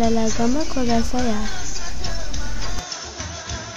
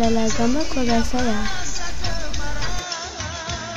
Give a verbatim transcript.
Talaga magpagaya saya.